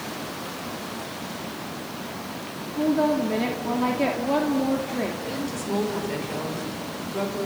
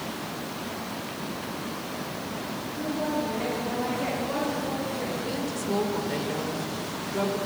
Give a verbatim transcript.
Hold on a minute while I get one more drink. Into small passages, rub